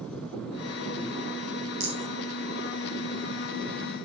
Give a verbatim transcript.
(no speech)